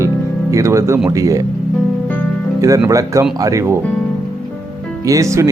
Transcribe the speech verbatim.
இருபது முடிய. இதன் விளக்கம் அறிவோம். இயேசுவின்